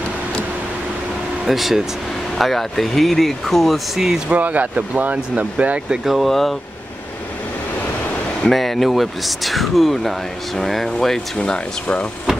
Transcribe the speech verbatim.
This shit's, I got the heated, cool seats, bro. I got the blinds in the back that go up. Man, new whip is too nice, man. Way too nice, bro.